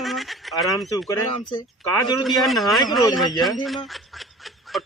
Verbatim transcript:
आराम से ऊपर आराम से कहा जरूरत है नहाए के रोज भैया। और